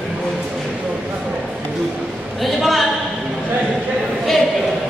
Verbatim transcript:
Ready,